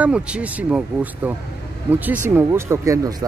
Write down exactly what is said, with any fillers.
Muchísimo gusto, muchísimo gusto que nos da.